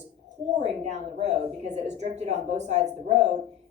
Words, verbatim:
pouring down the road because it was drifted on both sides of the road.